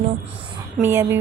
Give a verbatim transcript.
मियाँ बीवी